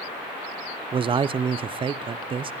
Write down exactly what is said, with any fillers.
Was I to meet a fate like this?